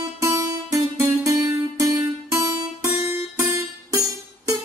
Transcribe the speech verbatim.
(no speech)